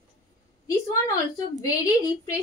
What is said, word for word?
This one also very refreshing.